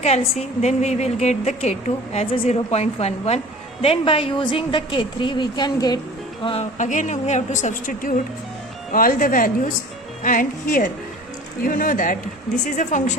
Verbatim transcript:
calci, then we will get the K two as a zero point one one. Then by using the K three we can get, uh, again we have to substitute all the values, and here you know that this is a function